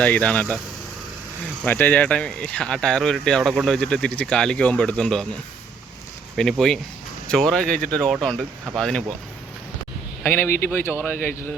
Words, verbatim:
ഇതാണ് കേട്ടോ. മറ്റേ ചേട്ടൻ ആ ടയർ ഉരുട്ടി അവിടെ കൊണ്ട് വെച്ചിട്ട് തിരിച്ച് കാലിക്ക് പോകുമ്പോൾ എടുത്തുകൊണ്ട് വന്നു. പിന്നെ പോയി ചോറൊക്കെ കഴിച്ചിട്ടൊരു ഓട്ടം ഉണ്ട്, അപ്പോൾ അതിന് പോവാം. അങ്ങനെ വീട്ടിൽ പോയി ചോറൊക്കെ കഴിച്ചിട്ട്